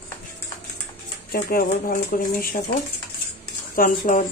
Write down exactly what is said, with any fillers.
এটাকে আবার ভালো করে মেশাবো। সানফ্লাওয়ার